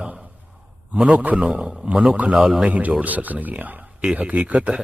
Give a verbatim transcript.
ਮਨੁੱਖ ਨੂੰ ਮਨੁੱਖ ਨਾਲ ਨਹੀਂ ਜੋੜ ਸਕਣਗੀਆਂ। ਇਹ ਹਕੀਕਤ ਹੈ।